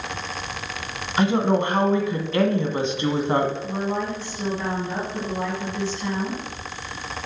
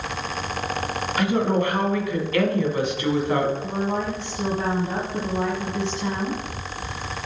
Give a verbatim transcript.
I don't know how we could any of us do without... Were life still bound up with the life of this town?